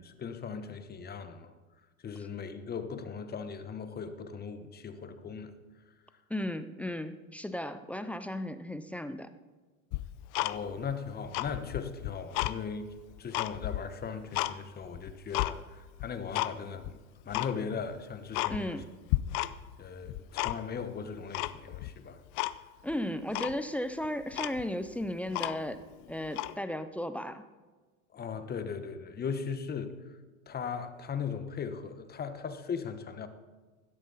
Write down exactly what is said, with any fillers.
是跟双人成行一样的嘛，就是每一个不同的章节，他们会有不同的武器或者功能。嗯嗯，是的，玩法上很很像的。哦，那挺好，那确实挺好玩。因为之前我在玩双人成行的时候，我就觉得它那个玩法真的蛮特别的，像之前、嗯、呃从来没有过这种类型的游戏吧。嗯，我觉得是双双人游戏里面的呃代表作吧。啊，对对对对，尤其是它它那种配合，它它是非常强调